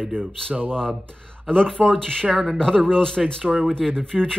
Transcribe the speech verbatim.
I do. So um, I look forward to sharing another real estate story with you in the future.